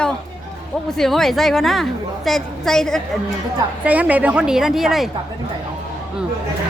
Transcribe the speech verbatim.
โอ้กูเสียมาไหวใจเขานะใจใจใจยังเด็กเป็นคนดีทันทีเลย